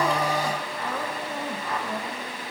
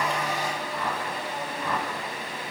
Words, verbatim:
(no speech)